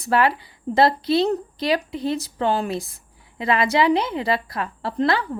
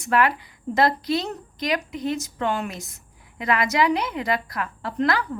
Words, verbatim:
इस बार the king kept his promise, राजा ने रखा अपना